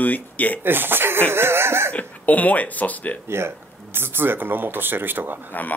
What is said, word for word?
うえ思え。そしていや頭痛薬飲もうとしてる人が、まあ